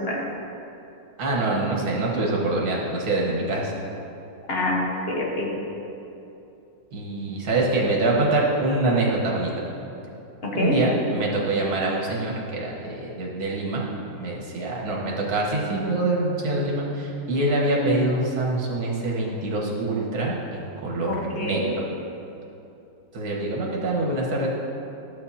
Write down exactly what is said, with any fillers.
Ah, no, no sé, no tuve esa oportunidad, lo hacía desde mi casa. Ah, ok, ok. Y sabes que me te voy a contar una anécdota bonita. Ok. Un día me tocó llamar a un señor que era de, de, de Lima. Me decía, no, me tocaba, sí, sí, brother, un señor de Lima. Y él había pedido un Samsung S veintidós Ultra en color Ok. negro. Entonces yo le digo, no, ¿qué tal? Muy buenas tardes.